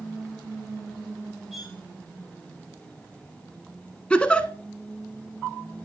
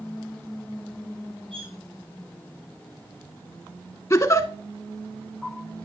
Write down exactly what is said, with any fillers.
(no speech)